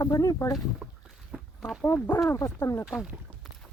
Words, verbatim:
ખબર નહીં પડે. આપો ભણ પછી તમને કહું.